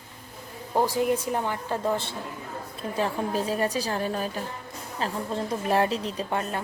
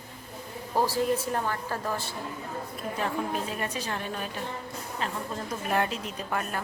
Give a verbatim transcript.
পৌঁছে গেছিলাম আটটা দশে, কিন্তু এখন বেজে গেছে সাড়ে নয়টা, এখন পর্যন্ত ব্লাডই দিতে পারলাম।